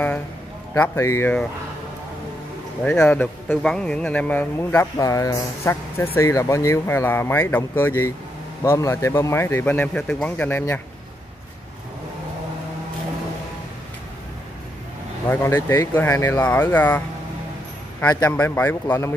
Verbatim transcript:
ráp thì để được tư vấn những anh em muốn ráp là sắt chassis là bao nhiêu hay là máy động cơ gì, bơm là chạy bơm máy thì bên em sẽ tư vấn cho anh em nha. Rồi còn địa chỉ cửa hàng này là ở hai trăm bảy mươi bảy quốc lộ năm mươi